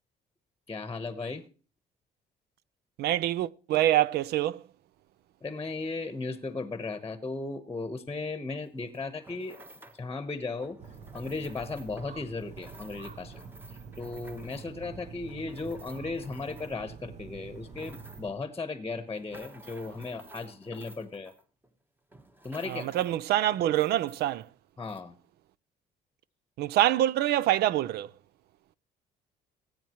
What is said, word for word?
क्या हाल है भाई। मैं ठीक हूँ भाई। आप कैसे हो? अरे मैं ये न्यूज़पेपर पढ़ रहा था तो वो- उसमें मैंने देख रहा था कि जहाँ भी जाओ अंग्रेजी भाषा बहुत ही ज़रूरी है, अंग्रेजी भाषा। तो मैं सोच रहा था कि ये जो अंग्रेज़ हमारे पर राज करके गए उसके बहुत सारे गैर फायदे हैं जो हमें आज झेलने पड़ रहे हैं। तुम्हारी हाँ, क्या? मतलब नुकसान आप बोल रहे हो ना? नुकसान हाँ। नुकसान बोल रहे हो या फायदा बोल रहे हो?